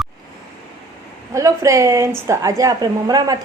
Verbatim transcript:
hello friends, તો આજે આપણે મમરામાંથી